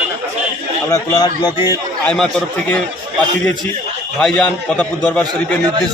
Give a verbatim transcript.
আমরা কোলাঘাট ব্লকের আইমা তরফ থেকে পাঠিয়ে দিয়েছি ভাইজান প্রতাপপুর দরবার শরীফের নির্দেশ